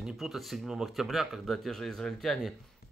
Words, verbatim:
Не путать с седьмым октября, когда те же израильтяне